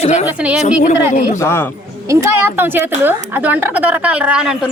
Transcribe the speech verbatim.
ఇంకా వేస్తాం చేతులు, అది ఒంటరికి దొరకాలి రా అని అంటున్నారు.